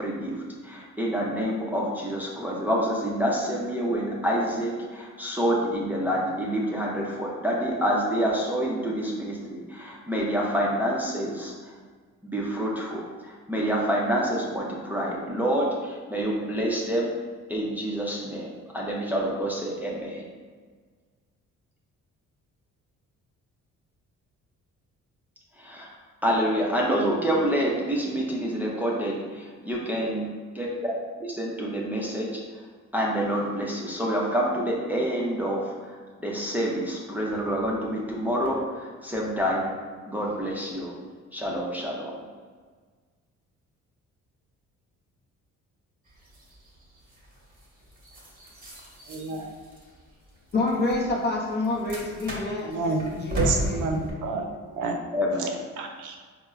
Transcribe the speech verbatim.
gift in the name of Jesus Christ. The Bible says in that same year when Isaac sowed in the land, he lived a hundredfold. That is, as they are sowing to this ministry, may their finances be fruitful. May their finances multiply. Lord, may you bless them in Jesus' name. And then we shall go say amen. Hallelujah. And those who came late, this meeting is recorded. You can get that, listen to the message, and the Lord bless you. So we have come to the end of the service. Praise the Lord. We are going to meet tomorrow, same time. God bless you. Shalom, shalom. Amen. More grace, Apostle. More grace. Amen. Amen. Jesus. Amen. Amen.